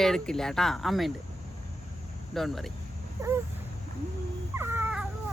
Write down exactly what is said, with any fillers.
എടുക്കില്ല കേട്ടാ, അമ്മയുണ്ട്, ഡോണ്ട് വറി.